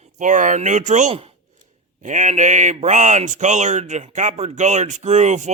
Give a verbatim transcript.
for our neutral, and a bronze-colored, copper-colored screw for